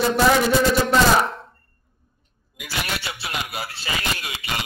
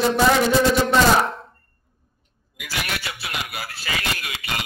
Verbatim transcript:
చెప్తారా నిజంగా చెప్తారా? నిజంగా చెప్తున్నాను. అది షైనింగ్ ఇట్లా